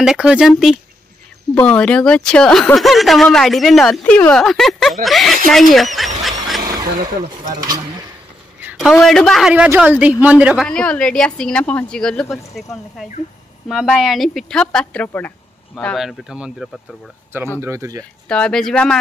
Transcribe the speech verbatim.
देखो जंती बर गछ तम बाड़ी रे नथिबो नाही चलो चलो हो एडू बाहरिबा जल्दी मंदिर पाने ऑलरेडी आसिकना पहुंची गलु पछरे कोन लिखाई छी मां बायाणी पीठ पात्रपड़ा मां बायाणी पीठ मंदिर पात्रपड़ा चलो मंदिर भीतर जा तो एबे जिबा